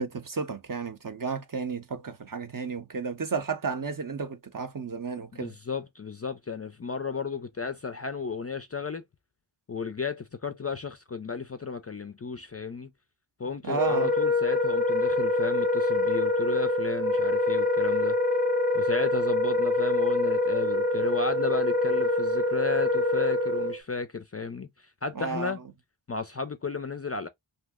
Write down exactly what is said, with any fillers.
بتبسطك يعني، بترجعك تاني تفكر في الحاجة تاني وكده، وتسأل حتى عن الناس اللي انت كنت تعرفهم زمان وكده. بالظبط بالظبط. يعني في مره برضو كنت قاعد سرحان واغنيه اشتغلت، ورجعت افتكرت بقى شخص كنت بقالي فتره ما كلمتوش، فاهمني؟ فقمت على اه. طول ساعتها قمت داخل فاهم، متصل بيه قلت له يا فلان مش عارف ايه والكلام ده. وساعتها ظبطنا فاهم، وقلنا نتقابل وكده، وقعدنا بقى نتكلم في الذكريات وفاكر ومش فاكر، فاهمني؟ حتى احنا اه. مع اصحابي كل ما ننزل على